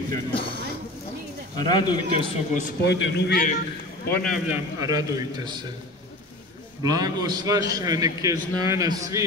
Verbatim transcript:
Radujte se, Gospodin uvijek, ponavljam, radujte se. Blagost vaša nek je znana svi